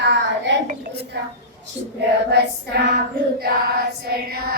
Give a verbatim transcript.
शुभ्रवस्त्रावृता